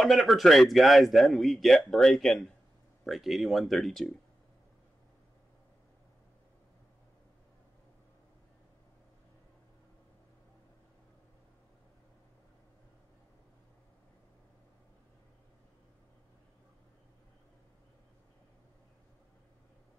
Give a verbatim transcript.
One minute for trades, guys. Then we get breaking. Break eighty-one thirty-two.